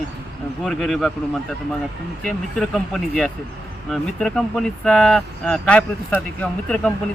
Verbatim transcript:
गोरगरिबाकडून म्हणतात, मग तुमचे मित्र कंपनी जी असेल, मित्र कंपनीचा काय प्रतिसाद आहे किंवा मित्र कंपनी